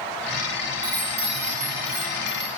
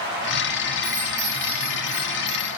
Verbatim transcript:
(no speech)